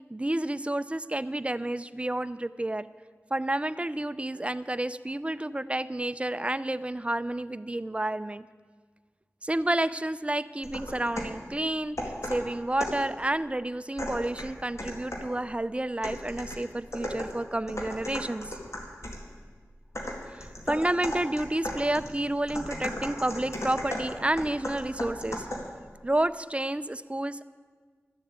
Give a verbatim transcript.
These resources can be damaged beyond repair. Fundamental duties encourage people to protect nature and live in harmony with the environment. Simple actions like keeping surroundings clean, saving water, and reducing pollution contribute to a healthier life and a safer future for coming generations. Fundamental duties play a key role in protecting public property and national resources. Roads, trains, schools,